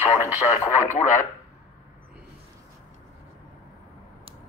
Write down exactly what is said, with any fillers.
Sergeant Sasquatch, what that?